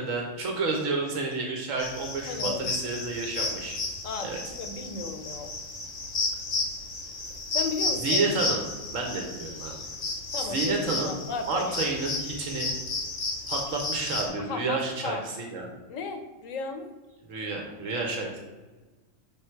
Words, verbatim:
Da Çok Özlüyorum Seni diye bir şarkı on beş Şubat'ta listelerinde giriş yapmış. Aa, evet. Bilmiyorum ya. Sen biliyor musun? Zinet Hanım. Ben de bilmiyorum abi. Tamam. Zinet Hanım Mart ayının hitini patlatmışlar bir Rüya şarkısıyla. Ne? Rüya mı? Rüya. Rüya şarkısı.